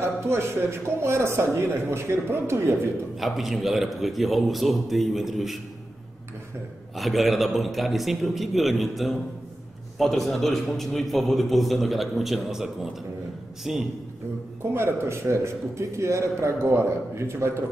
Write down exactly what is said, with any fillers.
As tuas férias, como era Salinas, Mosqueiro? Pra onde tu ia, Vitor? Rapidinho, galera, porque aqui rola um sorteio entre os a galera da bancada e sempre eu que ganho. Então, patrocinadores, continue, por favor, depositando aquela continha na nossa conta. É. Sim. Como era as tuas férias? O que que era para agora? A gente vai trocar.